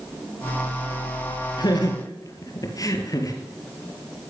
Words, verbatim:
(no speech)